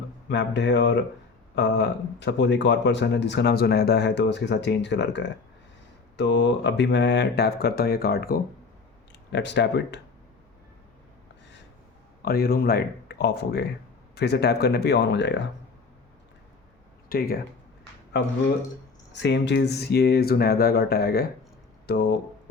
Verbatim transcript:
Mapped है और suppose एक और पर्सन है जिसका नाम जुनैदा है तो उसके साथ चेंज कलर का है। तो अभी मैं टैप करता हूँ ये कार्ड को, लेट्स टैप इट, और ये रूम लाइट ऑफ हो गए। फिर से टैप करने पे ऑन हो जाएगा। ठीक है, अब सेम चीज़ ये जुनैदा का टैग है तो